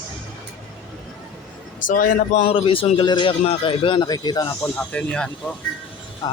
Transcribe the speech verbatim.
So ayan na po ang Robinson Galleria mga kaibigan, nakikita na po natin yan po.